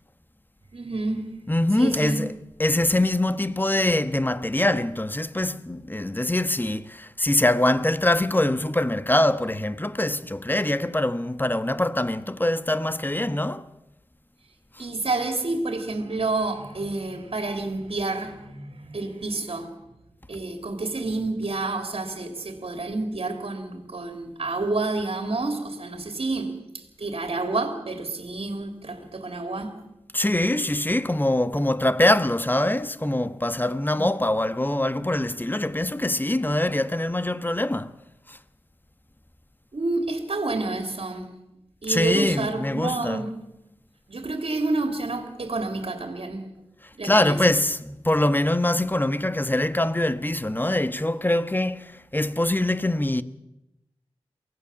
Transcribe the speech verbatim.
Ujú. Ujú, Sí, Es, sí. es ese mismo tipo de, de material. Entonces, pues, es decir, si, si se aguanta el tráfico de un supermercado, por ejemplo, pues yo creería que para un, para un apartamento puede estar más que bien, ¿no? ¿Y sabes si, por ejemplo, eh, para limpiar el piso, eh, con qué se limpia? O sea, ¿se, se podrá limpiar con, con agua, digamos? O sea, no sé si tirar agua, pero sí un trapito con agua. Sí, sí, sí, como, como trapearlo, ¿sabes? Como pasar una mopa o algo, algo por el estilo. Yo pienso que sí, no debería tener mayor problema. Mm, está bueno eso. Y debo Sí, me gusta. usarlo. Yo creo que es una opción o- económica también, la Claro, limpieza. pues por lo menos más económica que hacer el cambio del piso, ¿no? De hecho, creo que es posible que en mi